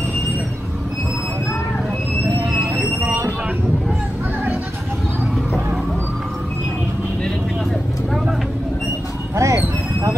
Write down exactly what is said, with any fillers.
Pare,